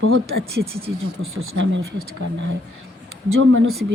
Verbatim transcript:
बहुत अच्छी अच्छी चीज़ों को सोचना, मैनिफेस्ट करना है। जो मनुष्य